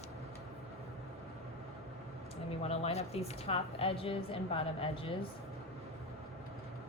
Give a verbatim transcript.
Then we want to line up these top edges and bottom edges.